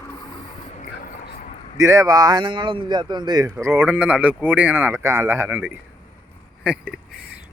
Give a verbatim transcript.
ഇതിലെ വാഹനങ്ങളൊന്നും ഇല്ലാത്തതുകൊണ്ട് റോഡിൻ്റെ നടുക്കൂടി ഇങ്ങനെ നടക്കാൻ നല്ല ഹരണ്ട്.